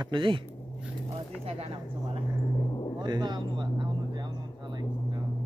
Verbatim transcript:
आफ्नो चाहिँ